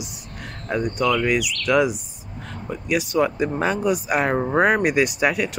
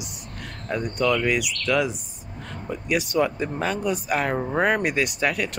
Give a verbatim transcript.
as it always does. But guess what? The mangoes are wormy. They started to